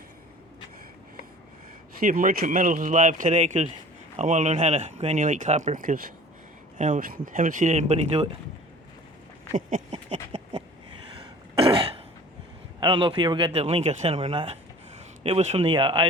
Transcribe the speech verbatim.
See if Merchant Metals is live today, because I want to learn how to granulate copper, because I haven't seen anybody do it. I don't know if you ever got that link I sent him or not. It was from the uh, I